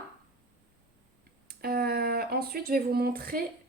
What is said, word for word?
Euh, ensuite, je vais vous montrer